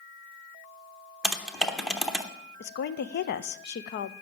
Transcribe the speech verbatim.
It's going to hit us, she called.